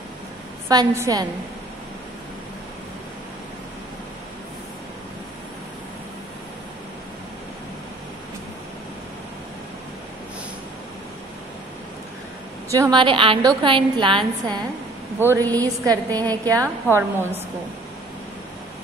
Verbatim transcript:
function, जो हमारे endocrine glands हैं वो रिलीज करते हैं क्या, हार्मोन्स को।